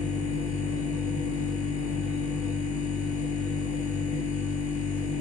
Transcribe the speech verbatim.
(no speech)